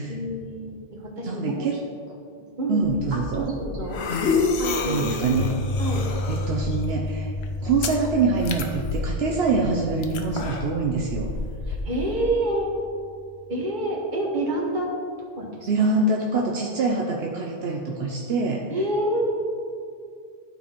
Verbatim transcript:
私もなんだっけ。結構、うん、うん、どうぞどうぞ。どうぞ。はい。いいですかね。はい。えっと、そのね、根菜が手に入らないって言って、家庭菜園始める日本人の人多いんですよ。へえ。えー、え、ベランダとかですベか？ランダとか、あとちっちゃい畑借りたりとかしへて、え。